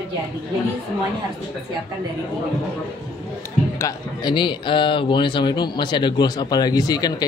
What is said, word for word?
Jadi, jadi semuanya harus dipersiapkan dari dulu. Kak, ini uh, hubungannya sama itu masih ada goals apa lagi sih kan? Kayak